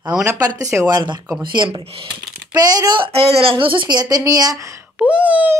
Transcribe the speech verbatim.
a una parte se guarda, como siempre. Pero eh, de las luces que ya tenía, uh,